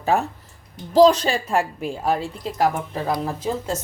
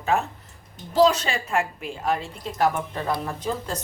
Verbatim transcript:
বসে থাকবে আর এদিকে কাবাবটা রান্না চলতেছে।